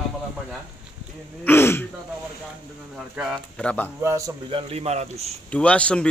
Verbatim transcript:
lama-lamanya. Ini kita tawarkan dengan harga berapa? dua sembilan lima ratus. dua sembilan